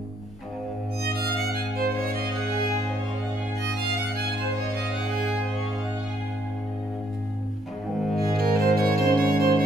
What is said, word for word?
(no speech)